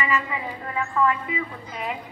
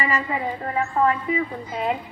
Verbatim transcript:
นำเสนอตัวละครชื่อขุนแผน